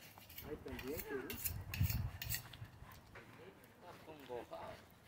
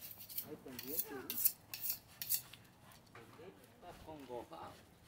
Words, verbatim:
Aí também, querido. Tá com borrado.